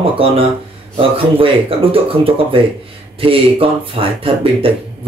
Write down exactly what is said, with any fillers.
mà con uh, không về, các đối tượng không cho con về thì con phải thật bình tĩnh